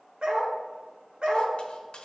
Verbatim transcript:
(no speech)